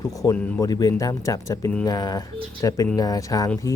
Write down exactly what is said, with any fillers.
ทุกคนบริเวณด้ามจับจะเป็นงาจะเป็นงาช้างที่